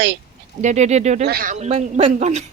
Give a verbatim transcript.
เดี๋ยวเดี๋ยวเดี๋ยวเดี๋ยวเบิ่งเบิ่งก่อน